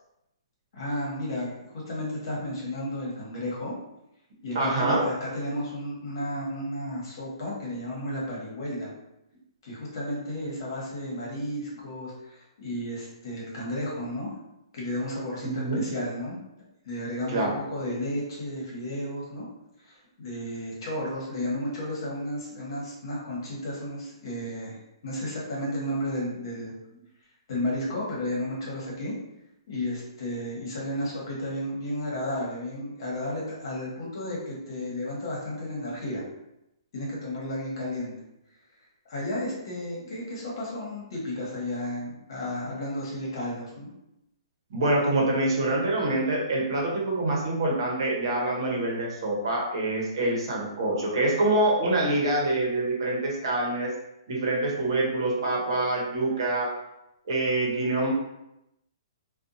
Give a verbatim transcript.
Ah, mira, justamente estabas mencionando el cangrejo y acá, ten- Ajá. acá tenemos un- una, una sopa que le llamamos la parihuela, que justamente es a base de mariscos y este, el cangrejo, ¿no? Que le da un saborcito Ujú. especial, ¿no? Le agregamos un Claro. poco de leche, de fideos, ¿no? De choros, le llamamos choros a unas, a unas, unas conchitas, unos, eh, no sé exactamente el nombre del, del, del marisco, pero le llamamos choros aquí. Y, este, y sale una sopita bien, bien agradable, bien agradable ta- al punto de que te levanta bastante la energía. Tienes que tomarla bien caliente. Allá, este, ¿qué, qué sopas son típicas allá, en- ah, hablando así de caldos, ¿no? Bueno, como te mencioné anteriormente, el plato típico más importante, ya hablando a nivel de sopa, es el sancocho, que es como una liga de, de diferentes carnes, diferentes tubérculos, papa, yuca, eh, guineo